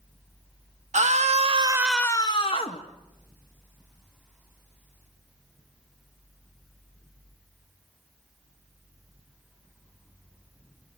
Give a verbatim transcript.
Ah!